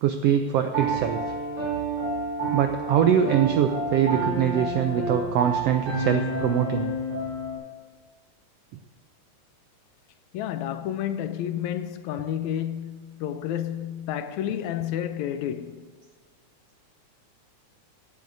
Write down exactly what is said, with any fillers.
to speak for itself. But how do you ensure fair recognition without constantly self promoting? Yeah, document achievements, communicate progress factually, and share credit.